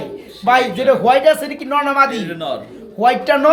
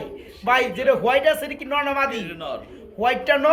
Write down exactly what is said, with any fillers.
ভাই যেটা হোয়াইট আছে এটা কি নর না মাদি? হোয়াইটটা নর।